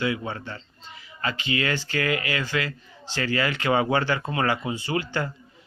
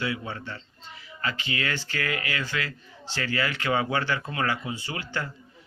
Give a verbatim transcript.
momento de guardar. Aquí es que F sería el que va a guardar como la consulta,